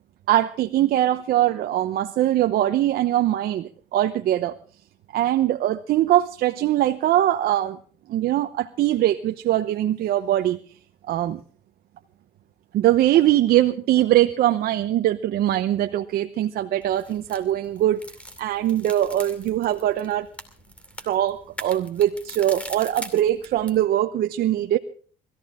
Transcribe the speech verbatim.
are taking care of your uh, muscle, your body, and your mind all together. And uh, think of stretching like a uh, you know a tea break which you are giving to your body. Um, the way we give tea break to our mind to remind that okay, things are better, things are going good, and uh, uh, you have gotten a talk or which uh, or a break from the work which you needed.